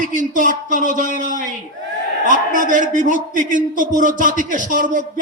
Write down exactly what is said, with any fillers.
কিন্তু আটকানো যায় নাই। আপনাদের বিভক্তি কিন্তু পুরো জাতিকে সর্বগ্র